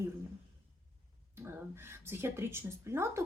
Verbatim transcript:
рівні. Психіатричну спільноту,